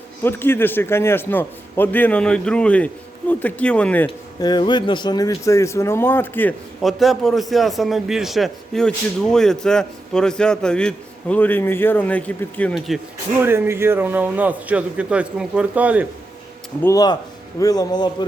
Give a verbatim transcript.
Подкидиші, звісно, один, воно й другий. Ну, такі вони, видно, що не від цієї свиноматки. Оте порося саме більше. І оці двоє, це поросята від Глорії Мігеровни, які підкинуті. Глорія Мігеровна у нас зараз у китайському кварталі була, виламала